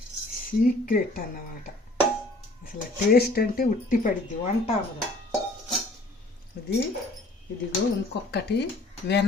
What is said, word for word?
Secret అన్నమాట. అసలు taste అంటే ఉట్టి పడిద్ది వంట అమృతం. ఇది ఇదిగో ఇంకొకటి వెన